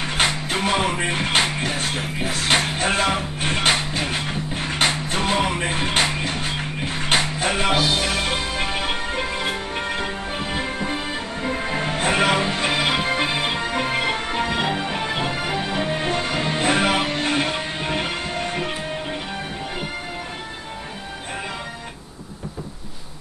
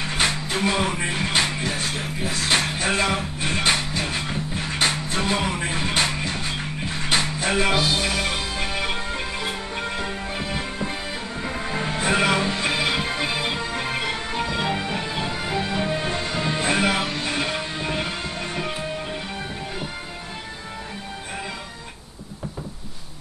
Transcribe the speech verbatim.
Good morning. Let's go, let's go. Hello. Good morning. Hello. Hello. Hello.